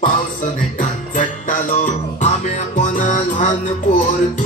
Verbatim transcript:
पावसाने टाचटालो आम्ही आपण लहान पोर